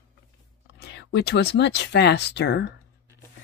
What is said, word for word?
which was much faster